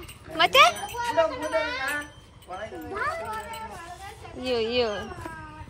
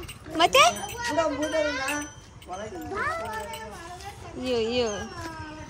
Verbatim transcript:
ಮತ್ತೆ ಅಯ್ಯೋ ಅಯ್ಯೋ